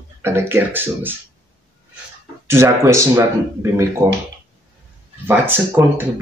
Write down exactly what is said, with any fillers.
ana kerk soms. Tu já conhece bem como vai se contribuir